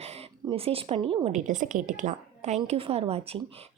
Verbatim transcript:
Message பண்ணி உங்கள் டீட்டெயில்ஸை கேட்டுக்கலாம். தேங்க்யூ ஃபார் வாட்சிங்.